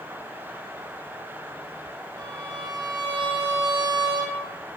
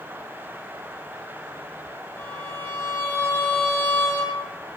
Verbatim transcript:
(no speech)